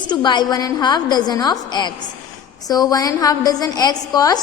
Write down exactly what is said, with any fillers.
to buy one and half dozen of eggs. So one and half dozen eggs cost